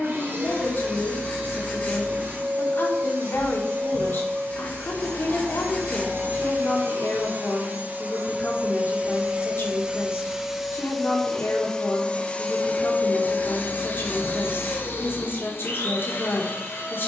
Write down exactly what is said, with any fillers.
To give it to me, said the Turtle, but I've been very foolish. I've complicated everything." She had not the air of one who would be complimented by such a request. Miss Miss Stumpsy's water dried. As